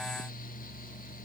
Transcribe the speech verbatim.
(no speech)